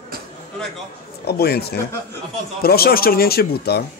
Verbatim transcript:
Którego? Obojętnie. Proszę o ściągnięcie buta.